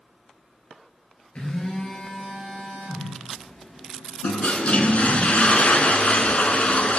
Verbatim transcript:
(no speech)